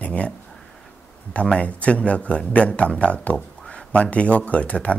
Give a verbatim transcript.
อย่างเงี้ยทำไมซึ่งเราเกิดเดือนต่ำดาวตกบางทีก็เกิดสถาน